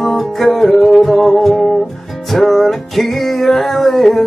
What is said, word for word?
Girl, don't turn the key and